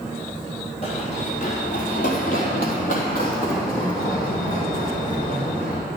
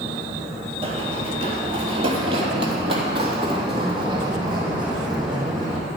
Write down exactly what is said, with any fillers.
(no speech)